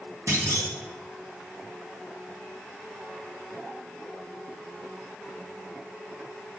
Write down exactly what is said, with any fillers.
(no speech)